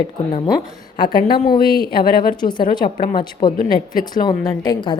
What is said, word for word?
పెట్టుకున్నాము. అఖండ మూవీ ఎవరెవరు చూసారో చెప్పడం మర్చిపోద్దు. నెట్ఫ్లిక్స్లో ఉందంటే ఇంకా